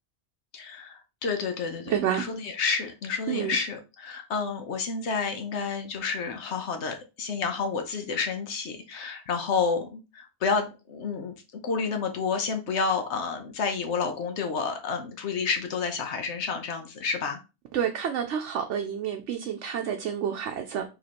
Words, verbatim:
对对对对对，你对吧？说的也是你说的也嗯。是。嗯，我现在应该就是好好地先养好我自己的身体，然后不要，嗯，顾虑那么多，先不要，呃，在意我老公对我呃，注意力是不是都在小孩身上这样子，是吧？对，看到他好的一面，毕竟他在兼顾孩子。